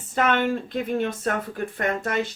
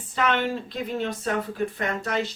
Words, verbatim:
Stone, giving yourself a good foundation